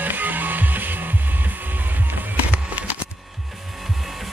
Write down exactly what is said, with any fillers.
(no speech)